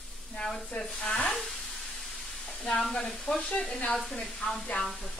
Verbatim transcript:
Now it says add. Now I'm going to push it, and now it's going to count down for